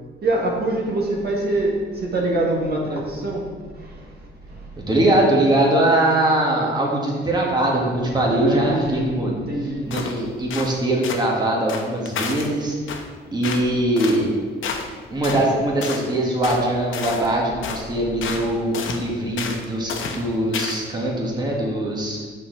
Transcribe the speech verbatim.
E a, a purga que você faz, você, você tá ligado a alguma tradição? Eu tô ligado, tô ligado a ao budismo Theravada, como eu te falei, eu já fiquei em mosteiro Theravada algumas vezes, e uma, das, uma dessas vezes o Adyan, o abade do mosteiro, me deu um livrinho dos, dos cantos, né, dos